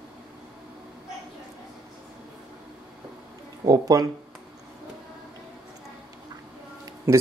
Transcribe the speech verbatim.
Open.